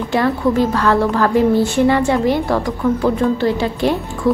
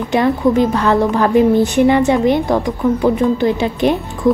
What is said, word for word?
এটা খুবই ভালোভাবে মিশে না যাবে ততক্ষণ পর্যন্ত এটাকে খুব